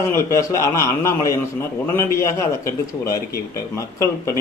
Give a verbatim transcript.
பேசல. ஆனால் அண்ணாமலை என்ன சொன்னார், உடனடியாக அதை கண்டித்து ஒரு அறிக்கை விட்டார். மக்கள்